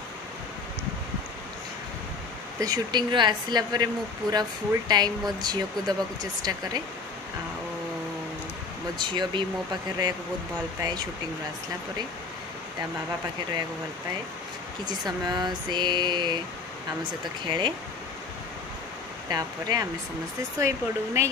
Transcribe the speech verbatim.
तो शूटिंग रो आसला परे मु पूरा फुल टाइम मो झील को दबा को चेष्टा करे आ मो झील भी मो पाखे रहा बहुत भल पाए शूटिंग रो आसला परे ता बाबा पाखे रहा भल पाए किसी समय से आम सहित खेले तापर आम समस्ते सोई पड़ू नहीं।